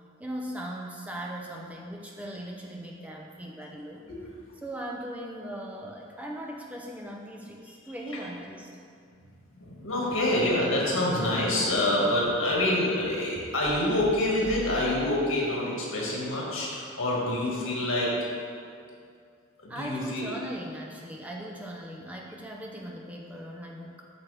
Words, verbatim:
you know, sound sad or something, which will eventually make them feel very low. So I'm doing, uh, like, I'm not expressing enough these days to anyone at least. Okay, yeah, that sounds nice. Uh, but I mean, eh, are you okay with it? Are you okay not expressing much? Or do you feel like, do I you do feel, journaling actually. I do journaling. I put everything on the paper on my book.